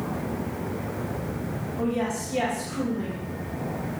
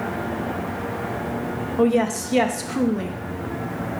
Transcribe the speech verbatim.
Oh yes, yes, cruelly.